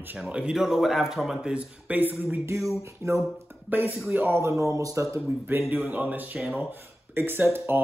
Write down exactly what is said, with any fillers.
channel. If you don't know what Avatar Month is, basically we do, you know, basically all the normal stuff that we've been doing on this channel, except all